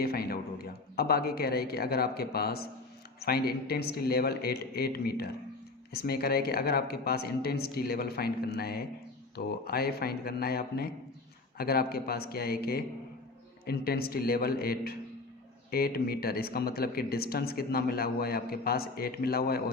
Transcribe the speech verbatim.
ये find out हो गया। अब आगे कह रहा है कि अगर आपके पास find intensity level eight eight metre, इसमें कह रहा है कि अगर आपके पास इंटेंसिटी लेवल फाइंड करना है तो आई फाइंड करना है आपने। अगर आपके पास क्या है कि intensity level eight eight metre, इसका मतलब कि डिस्टेंस कितना मिला हुआ है आपके पास, एट मिला हुआ है और